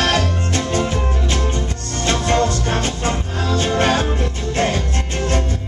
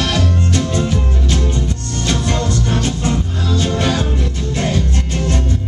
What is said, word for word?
(no speech)